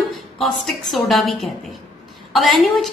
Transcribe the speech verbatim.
Caustic soda भी कहते हैं। अब एन ए ओ एच